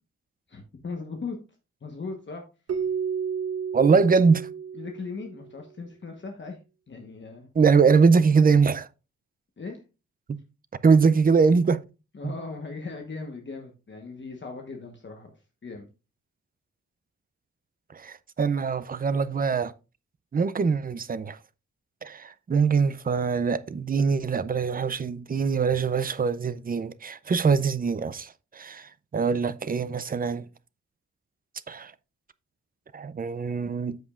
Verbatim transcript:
مظبوط. مظبوط صح. والله بجد. ايدك اليمين ما بتعرفش تمسك نفسها، اي يعني آه، انا انا بقيت ذكي كده امتى؟ ايه. انا بقيت ذكي كده امتى؟ اه جامد جامد يعني، دي صعبة جدا بصراحة بس جامد. استنى افكر لك بقى. ممكن ثانية. ممكن فلا ديني، لا بلاش، ما بحبش الديني، بلاش بلاش فوازير ديني. مفيش فوازير ديني اصلا. اقول لك ايه مثلا؟ مم،